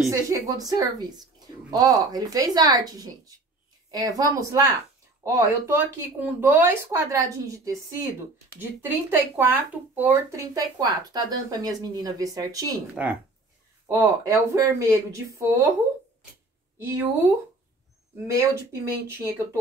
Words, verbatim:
Você chegou do serviço. Ó, ele fez arte, gente. É, vamos lá? Ó, eu tô aqui com dois quadradinhos de tecido de trinta e quatro por trinta e quatro. Tá dando pra minhas meninas ver certinho? Tá. Ó, é o vermelho de forro e o meu de pimentinha que eu tô